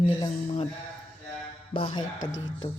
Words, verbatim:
nilang mga bahay pa dito.